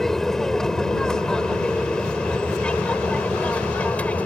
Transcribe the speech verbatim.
(no speech)